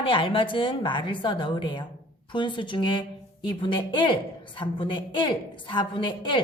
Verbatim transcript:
에 알맞은 말을 써 넣으래요. 분수 중에 이분의 일, 삼분의 일, 사분의 일